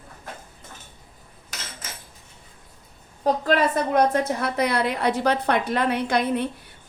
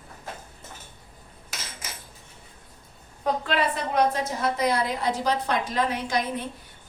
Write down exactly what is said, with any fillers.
फक्कड असा गुळाचा चहा तयार आहे. अजिबात फाटला नाही, काही नाही.